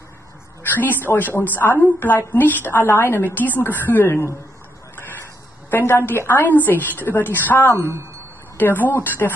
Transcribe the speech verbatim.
Schließt euch uns an, bleibt nicht alleine mit diesen Gefühlen. Wenn dann die Einsicht über die Scham, der Wut, der